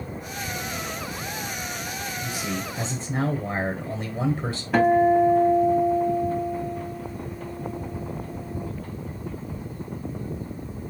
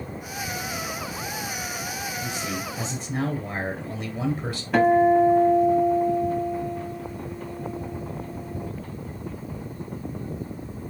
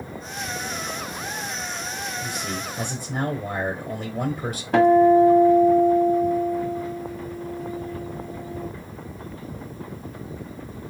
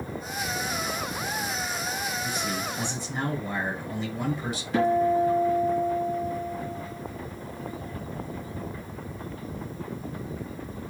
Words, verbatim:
You see, as it's now wired, only one person...